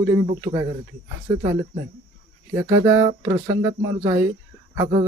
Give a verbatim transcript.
उद्या मी बघतो काय करते, असं चालत नाही. एखादा प्रसंगात माणूस आहे, अगं